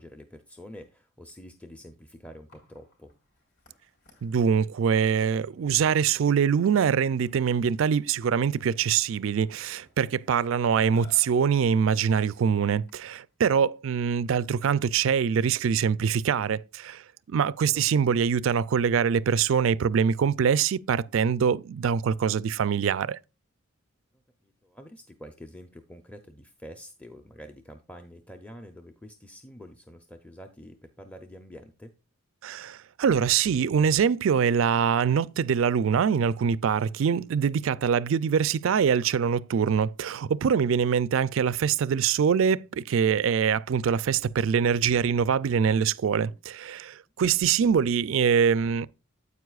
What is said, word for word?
le persone o si rischia di semplificare un po' troppo? Dunque, usare sole e luna rende i temi ambientali sicuramente più accessibili, perché parlano a emozioni e immaginario comune. Però, mh, d'altro canto, c'è il rischio di semplificare. Ma questi simboli aiutano a collegare le persone ai problemi complessi partendo da un qualcosa di familiare. Ho capito. Avresti qualche esempio concreto di feste o magari di campagne italiane dove questi simboli sono stati usati per parlare di ambiente? Allora sì, un esempio è la Notte della Luna in alcuni parchi, dedicata alla biodiversità e al cielo notturno. Oppure mi viene in mente anche la Festa del Sole, che è appunto la festa per l'energia rinnovabile nelle scuole. Questi simboli ehm,